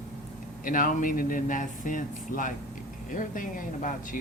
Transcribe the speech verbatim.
And I don't mean it in that sense, like, everything ain't about you.